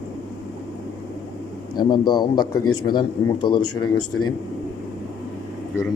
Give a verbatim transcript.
Hemen daha on dakika geçmeden yumurtaları şöyle göstereyim.